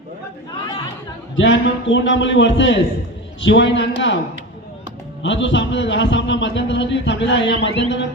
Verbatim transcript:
जय Hanuman कोंडामुली versus Shivai Nandgaon हा जो सामना हा सामना मध्यंतरासाठी थांबलेला आहे. या मध्यंतरात